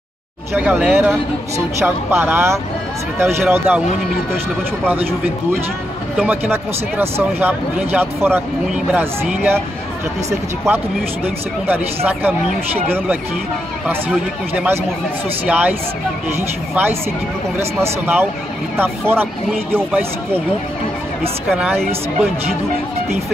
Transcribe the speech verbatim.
Bom dia, galera, sou o Thiago Pará, secretário-geral da UNE, militante do Levante Popular da Juventude. Estamos aqui na concentração já para o grande ato Fora Cunha em Brasília. Já tem cerca de quatro mil estudantes secundaristas a caminho, chegando aqui para se reunir com os demais movimentos sociais. E a gente vai seguir para o Congresso Nacional, gritar Fora Cunha e derrubar esse corrupto, esse canalha, esse bandido que tem